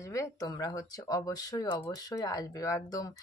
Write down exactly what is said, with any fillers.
আসবে, তোমরা হচ্ছে অবশ্যই অবশ্যই আসবে, একদম